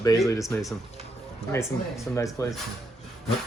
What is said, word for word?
Basically just made some, made some, some nice plays.